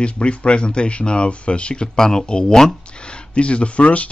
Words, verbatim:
This brief presentation of uh, Secret Panel oh one. This is the first